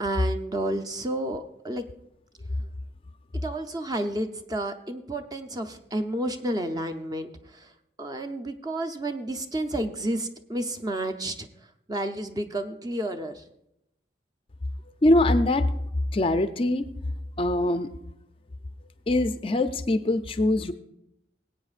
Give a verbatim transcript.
and also like it also highlights the importance of emotional alignment. And because when distance exists, mismatched values become clearer. You know, and that clarity um, is helps people choose